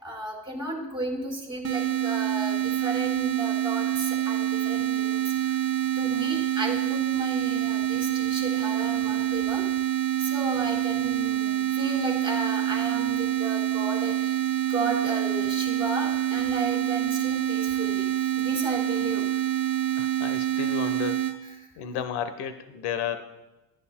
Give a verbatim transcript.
uh, cannot going to sleep like uh, different uh, thoughts and different dreams. To me, I put my uh, this station alarm Mahadeva, so I can feel like uh, I am with the God, God uh, Shiva, and I can sleep peacefully. This I believe. I still wonder, in the market there are